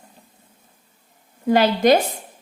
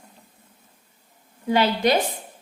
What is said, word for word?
like this.